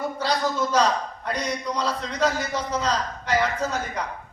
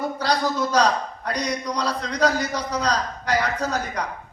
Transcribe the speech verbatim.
खूप त्रास होत होता आणि तुम्हाला संविधान लिहित असताना काही अडचण आली का?